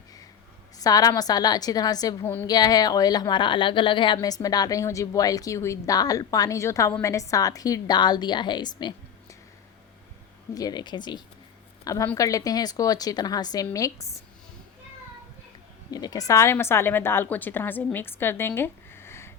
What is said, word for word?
सारा मसाला अच्छी तरह से भून गया है, ऑयल हमारा अलग अलग है। अब मैं इसमें डाल रही हूँ जी बॉयल की हुई दाल। पानी जो था वो मैंने साथ ही डाल दिया है इसमें, ये देखें जी। अब हम कर लेते हैं इसको अच्छी तरह से मिक्स। ये देखें सारे मसाले में दाल को अच्छी तरह से मिक्स कर देंगे।